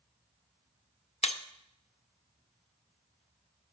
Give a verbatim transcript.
(no speech)